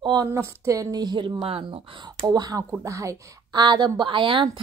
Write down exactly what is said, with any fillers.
oo nafteeni hilmaano oo waxaan ku dhahay aadan ba ayaanta